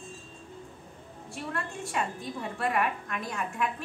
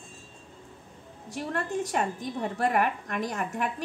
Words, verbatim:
जीवनातील शांती, भरभराट आणि आध्यात्मिक